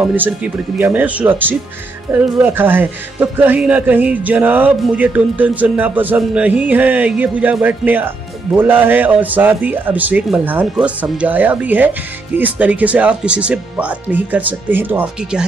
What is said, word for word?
Nomination की प्रक्रिया में सुरक्षित रखा है। तो कहीं ना कहीं जनाब मुझे टुन टुन सुनना पसंद नहीं है, ये पूजा भट्ट ने बोला है और साथ ही अभिषेक मल्हान को समझाया भी है कि इस तरीके से आप किसी से बात नहीं कर सकते हैं। तो आपकी क्या है